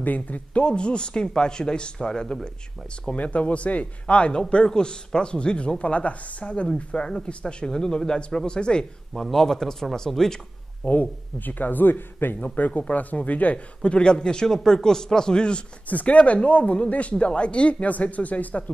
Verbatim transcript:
dentre todos os Kenpachi da história do Blade. Mas comenta você aí. Ah, e não perca os próximos vídeos, vamos falar da Saga do Inferno, que está chegando novidades para vocês aí. Uma nova transformação do Ichigo ou de Kazui. Bem, não perca o próximo vídeo aí. Muito obrigado por quem assistiu, não perca os próximos vídeos. Se inscreva, é novo, não deixe de dar like e minhas redes sociais está tudo.